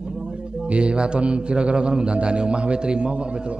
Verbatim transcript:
Nggih, waton kira-kira kon ngandani omah we trimo kok Petruk.